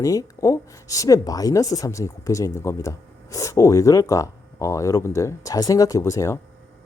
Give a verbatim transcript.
아니 어? 십에 마이너스 삼승이 곱해져 있는 겁니다. 어, 왜 그럴까? 어, 여러분들 잘 생각해 보세요.